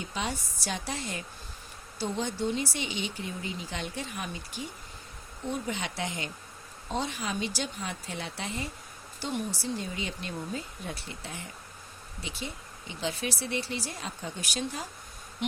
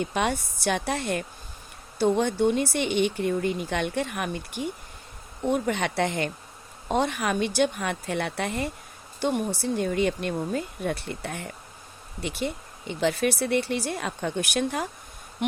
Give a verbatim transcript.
के पास जाता है तो वह दोने से एक रेवड़ी निकालकर हामिद की ओर बढ़ाता है और हामिद जब हाथ फैलाता है तो मोहसिन रेवड़ी अपने मुंह में रख लेता है। देखिए, एक बार फिर से देख लीजिए। आपका क्वेश्चन था,